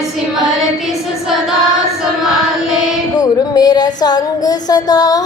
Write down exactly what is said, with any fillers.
सिमरति सदा समाले। गुर मेरा संग सदा